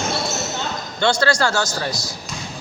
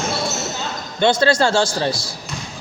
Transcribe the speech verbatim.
Dos tres na, dos tres.